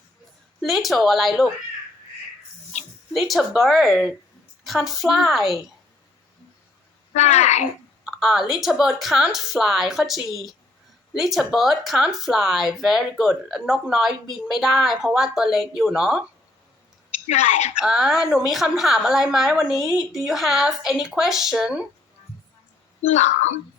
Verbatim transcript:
little อะไรลูก little bird can't fly fly อ่า little bird can't fly ข้อ G little bird can't fly very good นกน้อยบินไม่ได้เพราะว่าตัวเล็กอยู่เนาะใช่อ่าหนูมีคำถามอะไรไหมวันนี้ do you have any question no